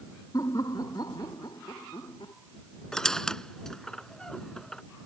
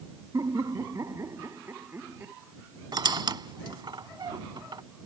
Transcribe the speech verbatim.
(no speech)